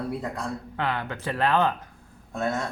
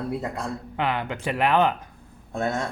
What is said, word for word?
มันมีแต่การอ่าแบบเสร็จแล้วอ่ะอะไรนะ